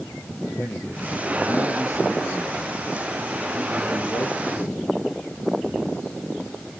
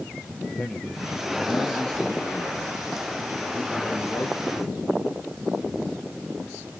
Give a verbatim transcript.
Thank you. Amazing service. Thank you very much. Yes.